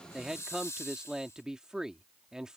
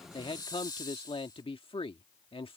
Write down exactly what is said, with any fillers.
They had come to this land to be free and